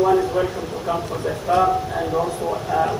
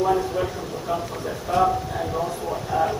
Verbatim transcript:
One is welcome to come for the iftar, and also uh,